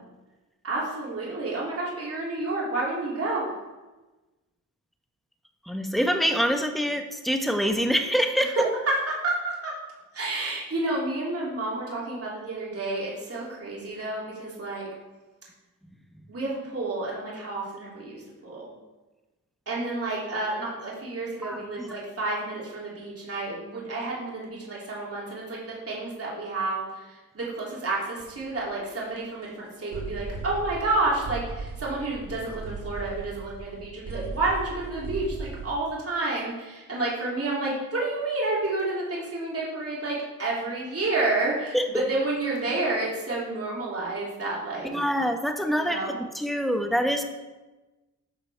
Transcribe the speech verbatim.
Absolutely. Oh my gosh, but you're in New York. Why didn't you go? Honestly, if I'm being honest with you, it's due to laziness. You know, me and my mom were talking about that the other day. It's so crazy though, because like, we have a pool, and I'm like, how often have we used the pool? And then like, uh, not a few years ago, we lived like five minutes from the beach, and I would I hadn't been to the beach in like several months, and it's like the things that we have the closest access to that like somebody from a different state would be like, oh my gosh, like someone who doesn't live in Florida, who doesn't live near the beach, would be like, why don't you go to the beach like all the time? And like for me, I'm like, what do you mean? I have to go to the Thanksgiving Day parade like every year. But then when you're there, it's so normalized that like, Yes, that's you another know, thing too. That is